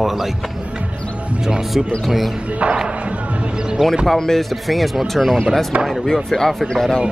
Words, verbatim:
Like, drawing super clean. The only problem is the fan's gonna turn on, but that's minor. We'll, I'll figure that out.